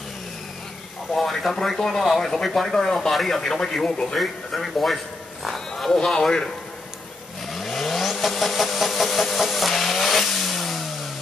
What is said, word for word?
Vamos a analizar proyectos de Madame, son mis panitas de Don María, si no me equivoco, ¿sí? Ese mismo es. Vamos a ver.